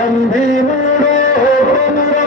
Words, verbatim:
वंदे